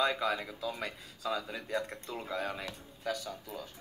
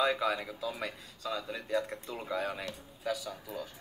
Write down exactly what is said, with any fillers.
aikaa ennen kuin Tommi sanoi, että nyt jätkät tulkaa jo, niin tässä on tulos.